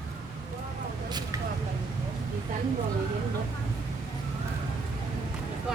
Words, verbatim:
ดิฉันบอกเลยเห็นรถ